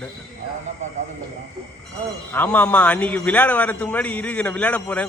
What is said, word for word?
ஆமா ஆமா அன்னைக்கு விளையாட வரதுக்கு முன்னாடி இருக்கு நான் விளையாட போறேன்